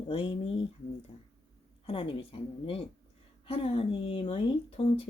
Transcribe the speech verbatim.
의미합니다. 하나님의 자녀는 하나님의 통치